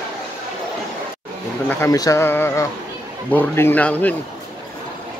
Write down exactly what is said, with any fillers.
Punta na kami sa boarding namin.